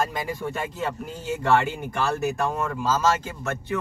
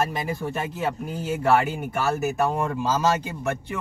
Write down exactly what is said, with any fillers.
आज मैंने सोचा कि अपनी ये गाड़ी निकाल देता हूँ और मामा के बच्चों